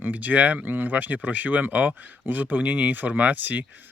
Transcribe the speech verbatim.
gdzie właśnie prosiłem o uzupełnienie informacji